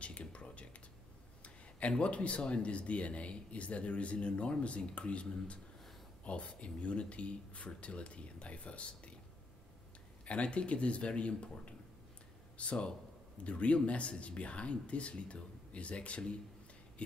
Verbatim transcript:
chicken project. And what we saw in this D N A is that there is an enormous increasement of immunity, fertility, and diversity. And I think it is very important. So the real message behind this little is actually,